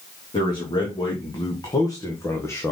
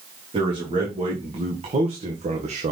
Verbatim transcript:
There is a red, white, and blue post in front of the shop.